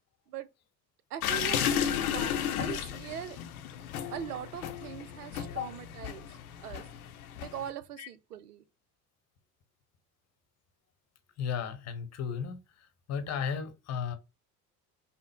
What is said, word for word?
But I feel like that is where a lot of things has traumatized us, like all of us equally. Yeah, and true, you know. But I have uh,